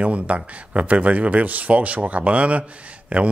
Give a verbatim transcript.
Vai ver os fogos de Copacabana. É um